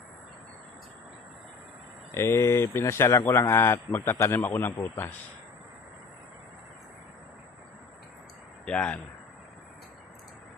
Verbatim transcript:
Eh, pinasyalan ko lang at magtatanim ako ng prutas. Yan.